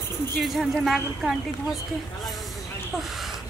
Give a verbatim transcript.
जीव झंझना गुल कांटी धस के